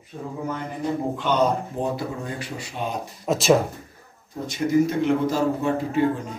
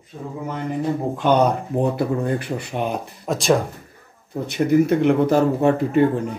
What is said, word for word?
शुरू के महीने में बुखार बहुत तगड़ा एक सौ सात। अच्छा। तो छः दिन तक लगातार बुखार टूटे को नहीं।